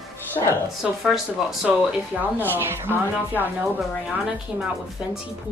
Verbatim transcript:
So, so first of all, so if y'all know, I don't know if y'all know, but Rihanna came out with Fenty